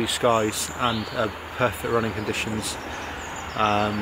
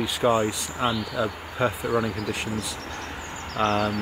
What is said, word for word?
Blue skies and uh, perfect running conditions. Um,